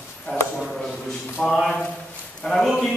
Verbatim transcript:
That's Joint Resolution five. And I will keep